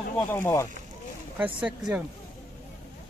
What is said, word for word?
Olmalar. Kaç sekiz yarım.